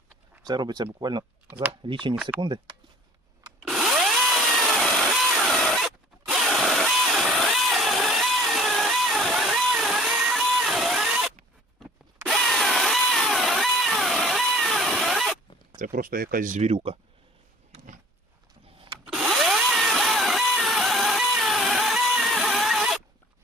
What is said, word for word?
Це робиться буквально за лічені секунди. Це просто якась звірюка.